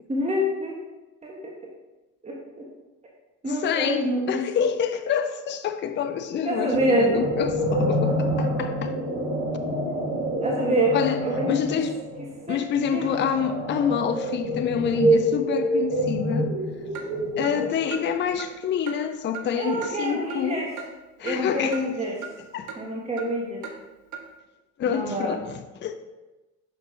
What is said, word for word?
Sei. Graças ao que talvez seja Estás a mais ver? bonita do que eu sou. Estás a ver? Olha, mas tu tens. Isso, isso Mas, por exemplo, a, a Amalfi, que também é uma ilha super conhecida, ah, tem, ainda é mais pequenina, só Eu tem não quero cinco. ilhas. Eu não quero ilhas. Eu não quero ilhas. Pronto, Não pronto. gosto.